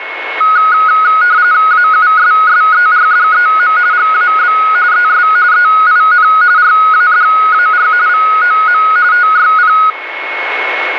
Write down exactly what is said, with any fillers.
(no speech)